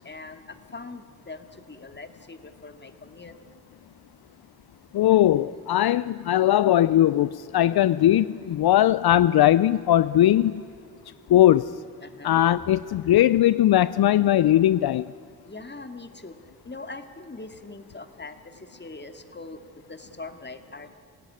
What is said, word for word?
and I found them to be a lifesaver for my commute. Oh, I'm I love audiobooks. I can read while I'm driving or doing chores, Uh-huh. and it's a great way to maximize my reading time. Yeah, me too. You know, I've been listening to a fantasy series called The Stormlight Arc.